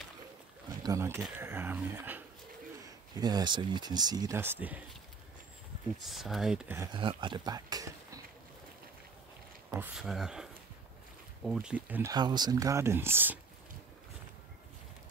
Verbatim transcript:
I'm gonna get around here. Yeah, so you can see that's the each side uh, at the back of uh, Audley End House and Gardens.